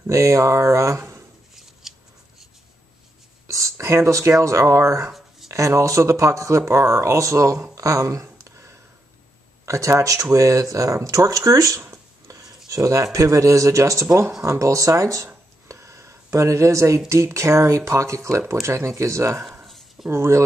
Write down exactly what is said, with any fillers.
They are, uh, handle scales are, and also the pocket clip are also um, attached with um, Torx screws. So that pivot is adjustable on both sides. But it is a deep carry pocket clip, which I think is uh, really